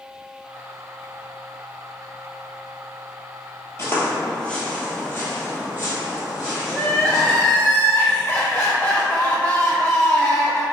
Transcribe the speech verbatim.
(no speech)